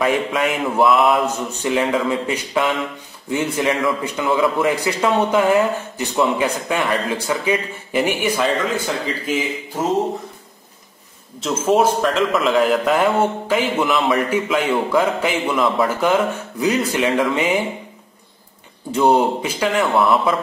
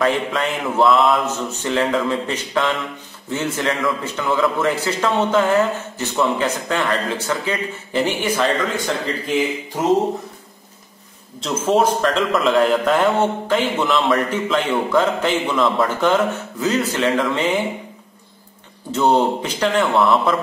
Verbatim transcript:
Pipeline, valve, cylinder में piston, wheel cylinder में piston वगैरह पूरा एक सिस्टम होता है जिसको हम कह सकते हैं हाइड्रोलिक सर्किट। यानी इस हाइड्रोलिक सर्किट के थ्रू जो फोर्स पेडल पर लगाया जाता है वो कई गुना मल्टीप्लाई होकर, कई गुना बढ़कर व्हील सिलेंडर में जो पिस्टन है वहां पर